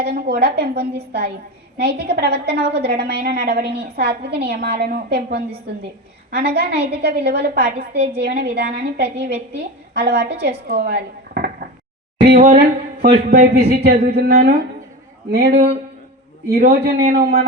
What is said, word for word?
కూడా పెంపొందిస్తాయి. నైతిక ప్రవర్తన ఒక దృఢమైన నడవడిని, సాత్విక నియమాలను పెంపొందిస్తుంది. అనగా నైతిక విలువలు పాటిస్తే జీవన విధానాన్ని ప్రతి వ్యక్తి అలవాటు చేసుకోవాలి. ఫస్ట్ బైపీసీ చదువుతున్నాను. నేడు ఈరోజు నేను మన